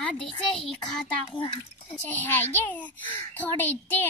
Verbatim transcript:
आधे से ही खाता हूँ। चाहिए थोड़ी देर